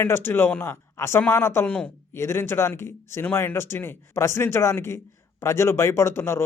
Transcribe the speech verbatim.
ఇండస్ట్రీలో ఉన్న అసమానతలను ఎదిరించడానికి, సినిమా ఇండస్ట్రీని ప్రశ్నించడానికి ప్రజలు భయపడుతున్న